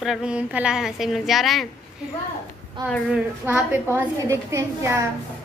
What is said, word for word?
पूरा रूम वूम फैला है, ऐसे हम लोग जा रहे हैं और वहाँ पे पहुँच के देखते हैं क्या